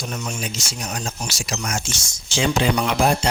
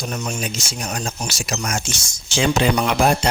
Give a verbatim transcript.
sakto namang nagising ang anak kong si Kamatis. Siyempre mga bata,